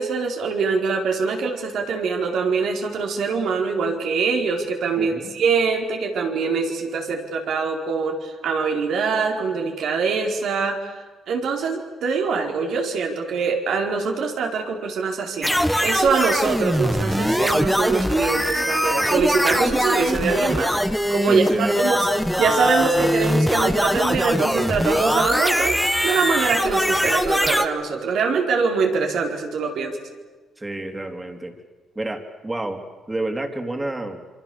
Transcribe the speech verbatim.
Se les olvida que la persona que los está atendiendo también es otro ser humano igual que ellos, que también siente, que también necesita ser tratado con amabilidad, con delicadeza. Entonces, te digo algo, yo siento que al nosotros tratar con personas así, eso a nosotros nos como ya, ya sabemos que queremos de la manera que nos gusta a nosotros. Realmente algo muy interesante si tú lo piensas. Sí, realmente. Mira, wow, de verdad que buena